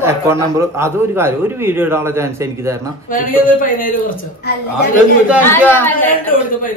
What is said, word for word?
Account number അതൊരു കാര്യം, ഒരു വീഡിയോ ഇടാനുള്ള ചാൻസ് എനിക്ക് തരണം.